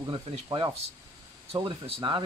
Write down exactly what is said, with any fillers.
we're going to finish playoffs. Totally different scenario.